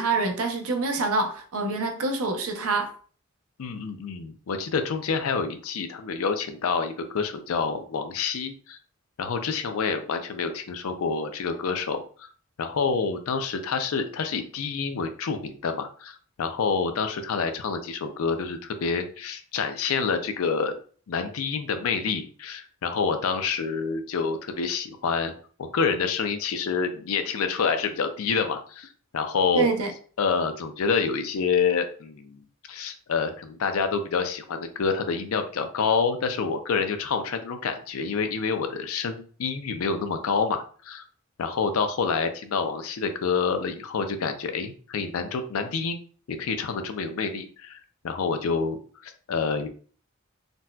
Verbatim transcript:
他人，但是就没有想到哦，原来歌手是他。嗯嗯嗯，我记得中间还有一季，他们有邀请到一个歌手叫王晰，然后之前我也完全没有听说过这个歌手，然后当时他是他是以低音为著名的嘛，然后当时他来唱的几首歌，就是特别展现了这个男低音的魅力，然后我当时就特别喜欢，我个人的声音其实你也听得出来是比较低的嘛，然后对对。呃总觉得有一些嗯。呃，可能大家都比较喜欢的歌，它的音调比较高，但是我个人就唱不出来那种感觉，因为因为我的声音域没有那么高嘛。然后到后来听到王晰的歌了以后，就感觉哎，可以男中男低音也可以唱的这么有魅力，然后我就呃